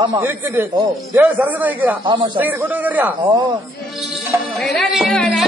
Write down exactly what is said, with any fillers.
இருக்குது. சரசு ஆமா